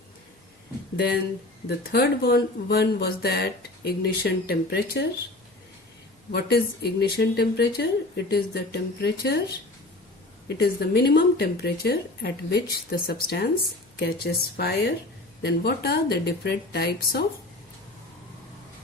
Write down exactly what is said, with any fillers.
Then the third one, one was that ignition temperature. What is ignition temperature? It is the temperature, it is the minimum temperature at which the substance catches fire. Then what are the different types of